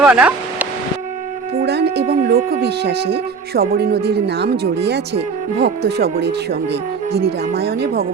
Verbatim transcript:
পুরাণ এবং লোকবিশ্বাসে শবরী নদীর নাম জড়িয়ে আছে ভক্ত শবরীর সঙ্গে, যিনি রামায়ণে ভগবান